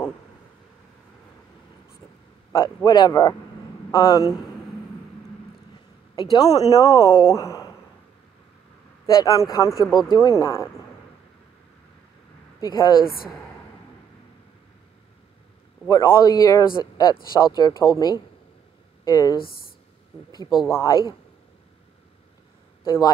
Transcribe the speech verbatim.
But whatever. Um, I don't know that I'm comfortable doing that. Because what all the years at the shelter have told me is people lie. They lie.